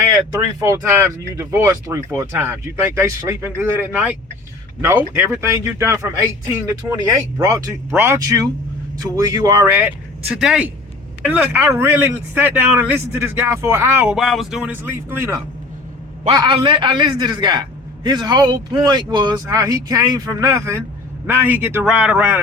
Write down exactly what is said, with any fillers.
married three, four times and you divorced three, four times. You think they sleeping good at night? No, everything you've done from eighteen to twenty-eight brought to brought you to where you are at today. And look, I really sat down and listened to this guy for an hour while I was doing this leaf cleanup. While I let I listened to this guy. His whole point was how he came from nothing. Now he get to ride around